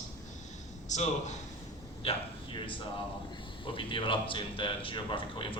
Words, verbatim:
So yeah, here is uh, what we developed in the geographical information.